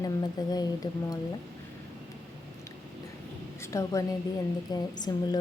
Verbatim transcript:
నెమ్మదిగా యూట్యూబ్ మోడ్లో స్టవ్ అనేది ఎందుకే సిమ్లో